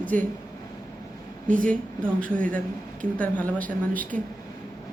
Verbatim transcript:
যে নিজে ধ্বংস হয়ে যাবে, কিন্তু তার ভালোবাসার মানুষকে